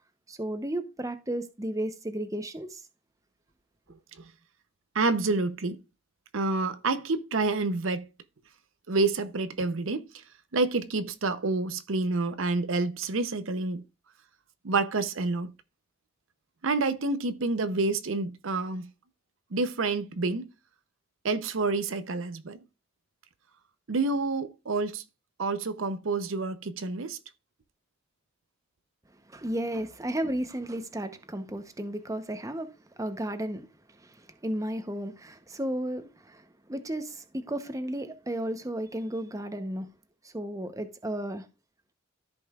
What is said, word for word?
So, do you practice the waste segregations? Absolutely. Uh, I keep dry and wet waste separate every day. Like it keeps the O's cleaner and helps recycling workers a lot. And I think keeping the waste in uh, different bin helps for recycle as well. Do you also also compost your kitchen waste? Yes, I have recently started composting because I have a, a garden in my home. So, which is eco-friendly. I also I can go garden. No, so it's a